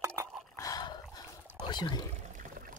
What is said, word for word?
哦，兄弟，